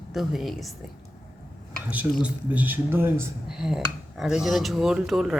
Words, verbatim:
তো হয়ে গেছে, হাঁসের গোশত বেশি সিদ্ধ হয়ে গেছে। হ্যাঁ, আর ওই জন্য ঝোল টোল